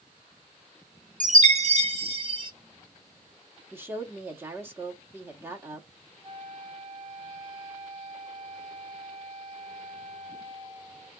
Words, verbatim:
He showed me a gyroscope he had got up.